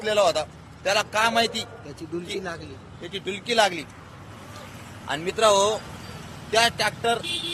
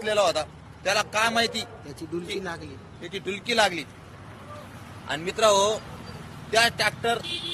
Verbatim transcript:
बसलेला होता, त्याला काय माहिती त्याची डुलकी लागली त्याची डुलकी लागली आणि मित्रांनो त्या ट्रॅक्टर